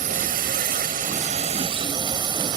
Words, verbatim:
(no speech)